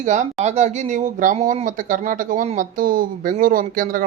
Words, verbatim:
ಈಗ ಹಾಗಾಗಿ ನೀವು ಗ್ರಾಮ ಒನ್ ಮತ್ತು ಕರ್ನಾಟಕ ಒನ್ ಮತ್ತು ಬೆಂಗಳೂರು ಒನ್ ಕೇಂದ್ರಗಳ